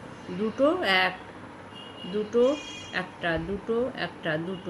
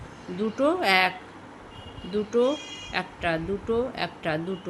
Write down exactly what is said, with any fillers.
দুটো এক, দুটো একটা, দুটো একটা, দুটো